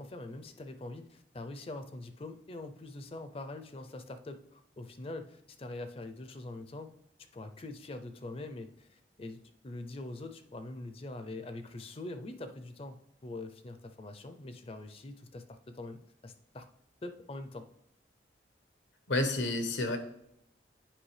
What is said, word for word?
faire, mais même si tu n'avais pas envie, tu as réussi à avoir ton diplôme et en plus de ça, en parallèle, tu lances ta startup. Au final, si tu arrives à faire les deux choses en même temps, tu pourras que être fier de toi-même et, et le dire aux autres, tu pourras même le dire avec, avec le sourire. Oui, tu as pris du temps pour euh, finir ta formation, mais tu l'as réussi, toute ta startup en même, ta startup en même temps. Ouais, c'est c'est vrai.